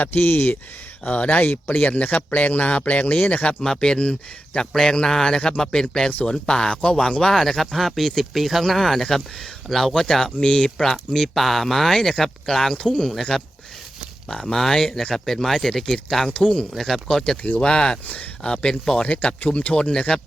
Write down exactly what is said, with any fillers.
ที่ได้เปลี่ยนนะครับแปลงนาแปลงนี้นะครับมาเป็นจากแปลงนานะครับมาเป็นแปลงสวนป่าก็หวังว่านะครับห้าปีสิบปีข้างหน้านะครับเราก็จะมีปะมีป่าไม้นะครับกลางทุ่งนะครับป่าไม้นะครับเป็นไม้เศรษฐกิจกลางทุ่งนะครับก็จะถือว่าเป็นปอดให้กับชุมชนนะครับ